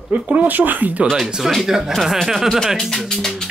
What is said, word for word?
え、これは商品ではないですよね。商品ではないです。